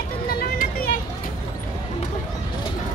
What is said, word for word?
Itong dalawa na to yan.